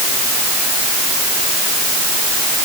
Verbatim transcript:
(no speech)